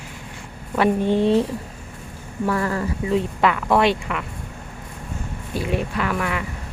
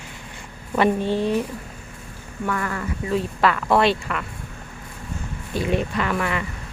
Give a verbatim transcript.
วันนี้มาลุยป่าอ้อยค่ะตีเล็กพามา